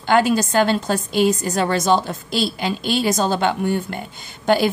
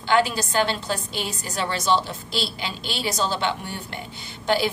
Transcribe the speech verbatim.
adding the seven plus ace is a result of eight, and eight is all about movement. But if